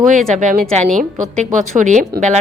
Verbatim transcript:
হয়ে যাবে আমি জানি প্রত্যেক বছরই বেলা